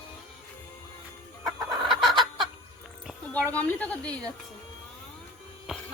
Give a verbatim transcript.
বড় গামলি তো দিয়ে যাচ্ছে।